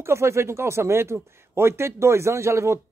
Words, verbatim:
Nunca foi feito um calçamento. oitenta e dois anos, já levou